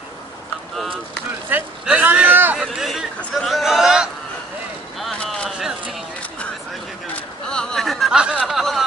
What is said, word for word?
하나, 둘, 셋! 네! 네! 감사합니다!